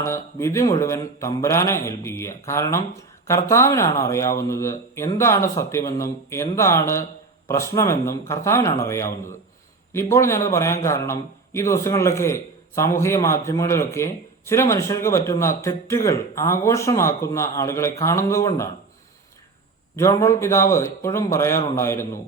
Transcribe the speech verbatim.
വിധി മുഴുവൻ തമ്പുരാനെ ഏൽപ്പിക്കുക. കാരണം കർത്താവിനാണ് അറിയാവുന്നത് എന്താണ് സത്യമെന്നും എന്താണ് പ്രശ്നമെന്നും കർത്താവിനാണ് അറിയാവുന്നത്. ഇപ്പോൾ ഞാനത് പറയാൻ കാരണം ഈ ദിവസങ്ങളിലൊക്കെ സാമൂഹിക മാധ്യമങ്ങളിലൊക്കെ ചില മനുഷ്യർക്ക് പറ്റുന്ന തെറ്റുകൾ ആഘോഷമാക്കുന്ന ആളുകളെ കാണുന്നത് കൊണ്ടാണ്. ജോൺ പോൾ പിതാവ് ഇപ്പോഴും പറയാറുണ്ടായിരുന്നു,